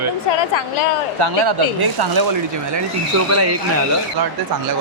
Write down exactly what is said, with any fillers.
एकदम साऱ्या चांगल्या चांगल्या राहतात. हे चांगल्या क्वालिटीचे मिळाले आणि तीनशे रुपयाला एक मिळालं. मला वाटतं चांगल्या